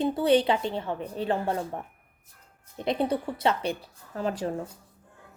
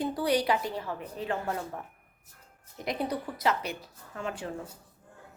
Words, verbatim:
কিন্তু এই কাটিংয়ে হবে, এই লম্বা লম্বা। এটা কিন্তু খুব চাপের আমার জন্য।